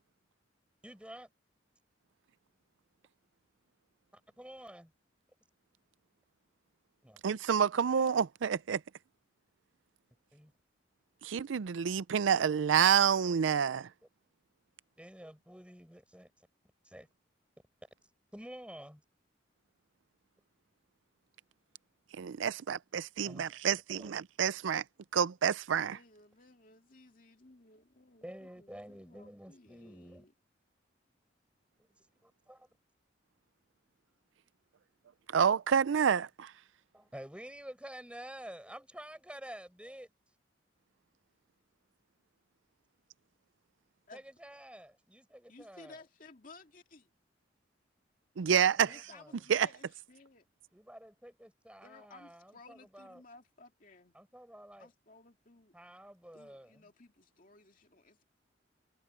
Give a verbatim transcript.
You drive. Come on. It's some come on. He did to leave Peanut alone. Yeah, booty. Come on. And that's my bestie, my bestie, my best friend. Go best friend. Everything is doing speed. Oh, cutting up. Hey, we ain't even cutting up. I'm trying to cut up, bitch. Take a shot. You take a shot. Yeah. Yes. You about to take a shot. I'm talking about. I'm talking about like how, but